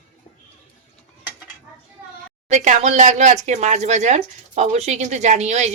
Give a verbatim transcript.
কেমন লাগলো আজকে মাছ বাজার অবশ্যই কিন্তু জানিও।